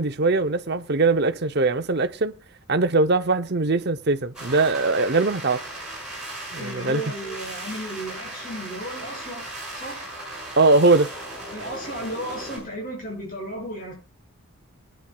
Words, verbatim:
دي شويه وناس معاهم في الجانب الاكشن شويه. يعني مثلا الاكشن عندك لو تعرف واحد اسمه جيسون ستيسم ده غالبا هتعرفه غالبا. اه هو ده الاصلع اللي هو اصلا تقريبا كان بيدربه يعني